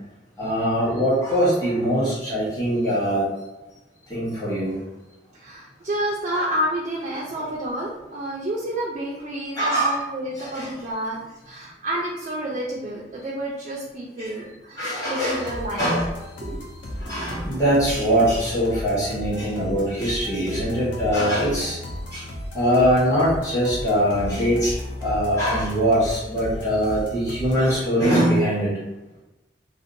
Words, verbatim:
Uh, what was the most striking uh, thing for you? Just the everydayness of it all. Uh, you see the bakeries, the office, the public baths, and it's so relatable. They were just people living their lives. That's what's so fascinating about history, isn't it? Uh, it's uh, not just uh, dates uh, and wars, but uh, the human stories behind it.